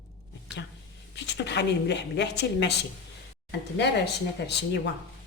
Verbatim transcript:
هكا مشيت تطحني المليح مليح حتى الماشي انت لا راشنا كرشني وا